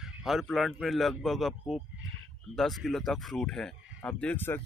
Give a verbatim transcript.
हर plant में लगभग आपको दस किलो तक फ्रूट है। आप देख सकते